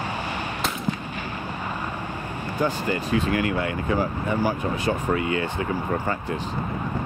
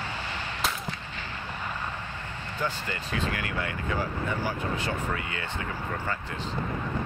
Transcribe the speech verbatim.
Dusted shooting anyway, and they come up, haven't much of a shot for a year, so they come for a practice.